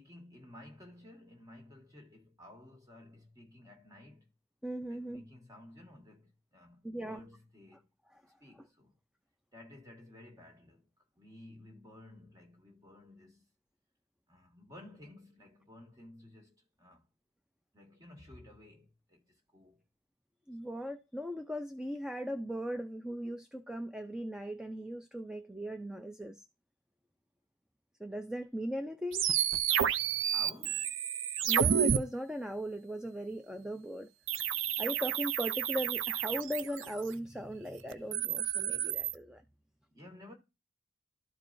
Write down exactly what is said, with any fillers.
Speaking in my culture, in my culture, if owls are speaking at night, like Mm-hmm. making sounds, you know, the uh, Yeah. words they speak. So that is that is very bad luck. We we burn like we burn this uh, burn things like burn things to just uh, like you know show it away, like just go. So What? No, because we had a bird who used to come every night and he used to make weird noises. So does that mean anything? owls. No, no, it was not an owl. It was a very other bird. Are you talking particularly? How does an owl sound like? I don't know. So maybe that is why. You have never